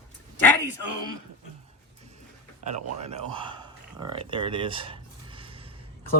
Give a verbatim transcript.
Daddy's home. I don't want to know. All right, there it is. Close